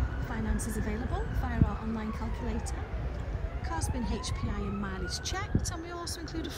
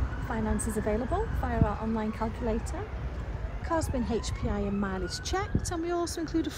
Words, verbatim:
Finance is available via our online calculator. Car's been H P I and mileage checked, and we also include a